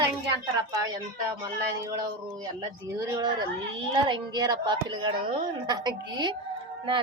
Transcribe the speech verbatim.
ಹಂಗೆ ಅಂತಾರಪ್ಪ. ಎಂತ ಮಲ್ಲಾನಿಗಳವ್ರು ಎಲ್ಲ ದೇವ್ರಿಗಳವ್ರು ಎಲ್ಲಾರು ಹಂಗ್ಯಾರಪ್ಪ ಪಿಲ್ಗಾಡು ನಾಗಿ